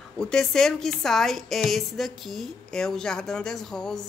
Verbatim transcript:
O terceiro que sai é esse daqui, é o Jardim des Roses.